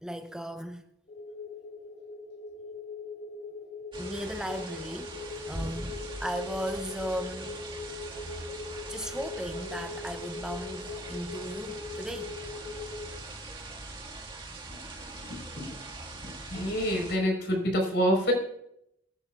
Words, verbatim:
like um, near the library. Um, I was um, just hoping that I would bump into you today. Hey, then it would be the perfect